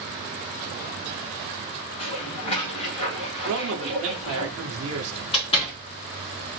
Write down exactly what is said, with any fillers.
Roman Empire comes nearest.